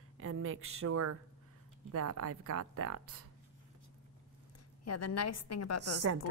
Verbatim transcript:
and make sure that I've got that. Yeah, the nice thing about those